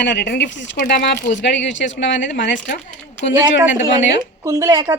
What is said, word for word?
Return gifts ఇచ్చుకుంటామా పూజ గడికి use చేసుకుంటామా అనేది మన ఇష్టం. కుందులు చూడండి ఎంత బాగున్నాయో. కుందులు ఏక